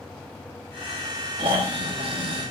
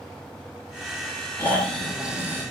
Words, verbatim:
(no speech)